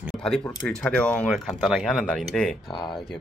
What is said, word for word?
바디 프로필 촬영을 간단하게 하는 날인데, 자, 이게